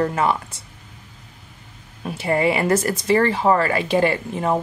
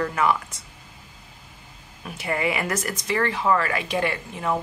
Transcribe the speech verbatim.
or not. Okay, and this, it's very hard, I get it, you know,